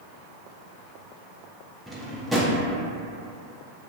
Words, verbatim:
(no speech)